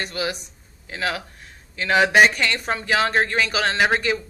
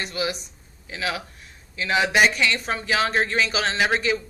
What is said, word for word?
was, you know. You know, that came from younger. You ain't gonna never get